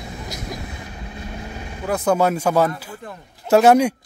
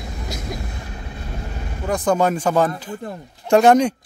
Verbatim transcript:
पूरा सामान सामान चल काम नहीं।